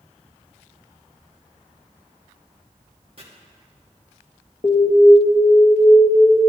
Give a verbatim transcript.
(no speech)